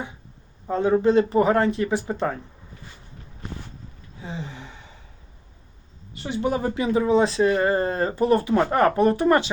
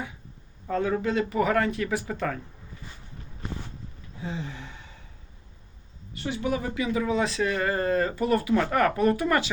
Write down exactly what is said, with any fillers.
але робили по гарантії без питань. Щось була випіндрувалася полуавтомат. А, полуавтомат